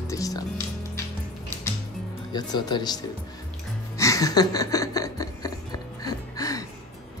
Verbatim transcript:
ってきた八つ当たりしてる